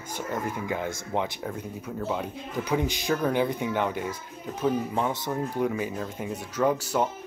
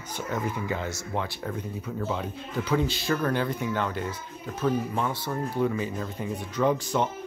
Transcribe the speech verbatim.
So everything, guys, watch everything you put in your body. They're putting sugar in everything nowadays. They're putting monosodium glutamate in everything. It's a drug, salt.